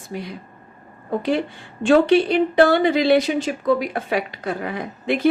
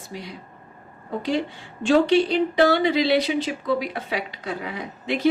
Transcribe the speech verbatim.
में है, okay okay? जो कि इन टर्न रिलेशनशिप को भी अफेक्ट कर रहा है। देखिए